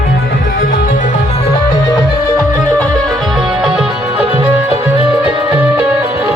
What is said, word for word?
(no speech)